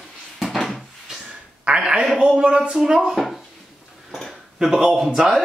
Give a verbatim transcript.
Ein Ei brauchen wir dazu noch. Wir brauchen Salz.